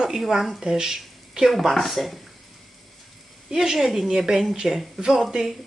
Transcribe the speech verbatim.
I mam też kiełbasę. Jeżeli nie będzie wody,